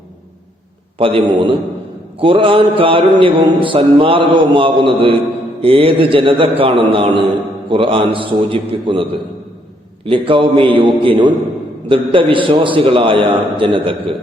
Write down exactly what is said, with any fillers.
പതിമൂന്ന്. ഖുർആൻ കാരുണ്യവും സന്മാർഗവുമാകുന്നത് ഏത് ജനതക്കാണെന്നാണ് ഖുർആൻ സൂചിപ്പിക്കുന്നത്? ലിഖൗമി യൂഖിനൂൻ, ദൃഢവിശ്വാസികളായ ജനതക്ക്.